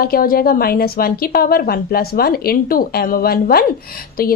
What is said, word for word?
क्या हो जाएगा माइनस वन की power one plus one into M one one, तो ये